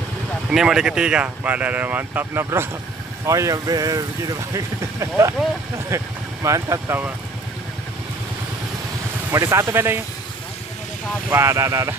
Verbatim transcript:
Ini mode ketiga, badan mantap nah bro. Oh iya begitu begitu. Mantap tau. Mode satu bedanya. Badan ada.